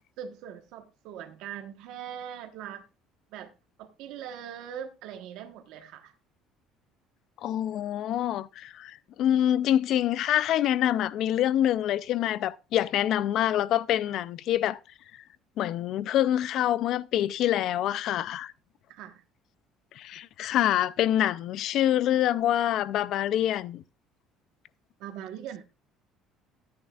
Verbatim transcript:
สืบสวนสอบสวนการแพทย์รักแบบป๊อปปี้เลิฟอะไรอย่างนี้ได้หมดเลยค่ะอ๋ออืมจริงๆถ้าให้แนะนำอ่ะมีเรื่องหนึ่งเลยที่มายแบบอยากแนะนำมากแล้วก็เป็นหนังที่แบบเหมือนเพิ่งเข้าเมื่อปีที่แล้วอะค่ะค่ะค่ะเป็นหนังชื่อเรื่องว่าบาบาเลียน บาบาเลียน